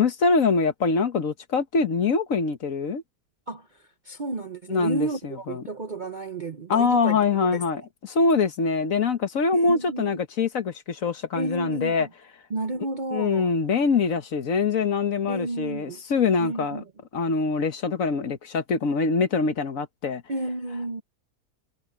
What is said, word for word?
アムステルダムやっぱりなんかどっちかっていうとニューヨークに似てるあ、そうなんですね。なんでニューヨークすよ。は行ったことがないんで、ああ、大都会っはいてことですか？はいはい。そうですね。で、なんかそれをもうちょっとなんか小さく縮小したえ感じなんで、ー、なるほうど。ん、便利だし、全然何でもえあるし、ー、すぐなんか、えあの、列車とかでも、列車っていうかもうメメトロみたいなのがあって、ー、えー